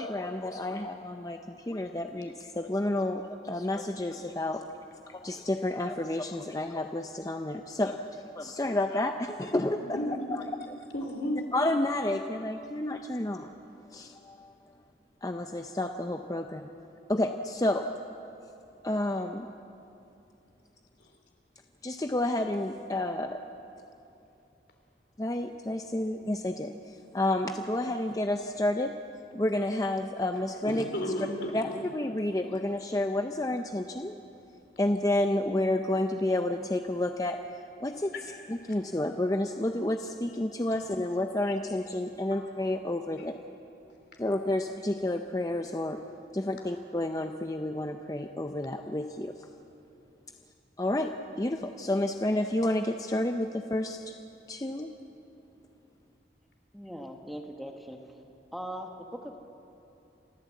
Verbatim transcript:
program that I have on my computer that reads subliminal uh, messages about just different affirmations that I have listed on there. So, sorry about that. It's automatic and I cannot turn off. Unless I stop the whole program. Okay, so, um, just to go ahead and, uh, did I, did I say, yes I did. Um, to go ahead and get us started, we're going to have uh, Miz Glenda get started. After we read it, we're going to share what is our intention, and then we're going to be able to take a look at what's it speaking to us. We're going to look at what's speaking to us, and then what's our intention, and then pray over it. So if there's particular prayers or different things going on for you, we want to pray over that with you. All right, beautiful. So Miz Brenda, if you want to get started with the first two. Yeah, the introduction. Uh, the book of